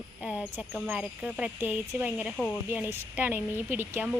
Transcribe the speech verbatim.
ചെക്കന്മാർക്ക് പ്രത്യേകിച്ച് ഭയങ്കര ഹോബിയാണ്, ഇഷ്ടമാണ് മീൻ പിടിക്കാൻ